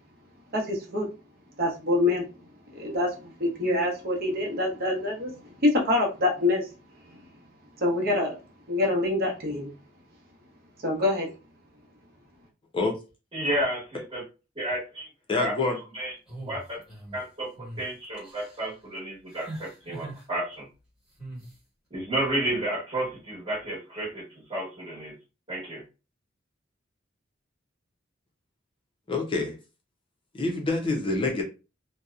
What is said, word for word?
That's his fruit. That's both men. That's if you ask what he did. That that that was he's a part of that mess. So we gotta we gotta link that to him. So go ahead. Oh. Yeah, sister. Yeah, I think yeah, go on. Oh, what a um, cancer potential mm. that South Sudanese would accept him as passion. Mm. It's not really the atrocities that he has created to South Sudanese. Thank you. Okay. If that is the legate